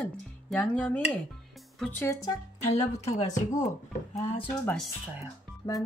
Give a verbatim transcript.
양념이 부추에 쫙 달라붙어 가지고 아주 맛있어요.